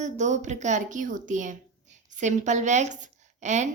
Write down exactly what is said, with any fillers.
दो प्रकार की होती है, सिंपल वैक्स एंड